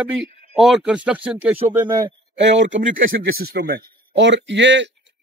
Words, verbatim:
भी और कंस्ट्रक्शन के शोबे में और कम्युनिकेशन के सिस्टम में। और ये